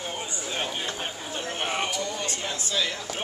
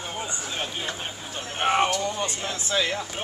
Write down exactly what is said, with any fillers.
Ja, vad ska man säga?